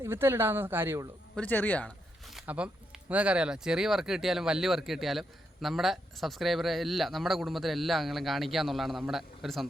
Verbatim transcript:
വിത്തലിടാവുന്ന കാര്യമുള്ളൂ, ഒരു ചെറിയതാണ്. അപ്പം നിങ്ങൾക്കറിയാമല്ലോ, ചെറിയ വർക്ക് കിട്ടിയാലും വലിയ വർക്ക് കിട്ടിയാലും നമ്മുടെ സബ്സ്ക്രൈബറെ എല്ലാം നമ്മുടെ കുടുംബത്തിലെ എല്ലാ അംഗങ്ങളും കാണിക്കുക എന്നുള്ളതാണ് നമ്മുടെ ഒരു സന്തോഷം.